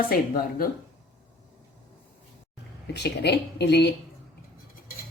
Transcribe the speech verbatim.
ಇರಬಾರ್ದು. ವೀಕ್ಷಕರೇ, ಇಲ್ಲಿ